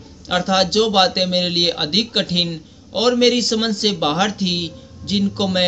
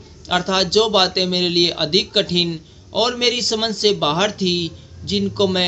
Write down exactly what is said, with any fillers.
अर्थात जो बातें मेरे लिए अधिक कठिन और मेरी समझ से बाहर थी, जिनको मैं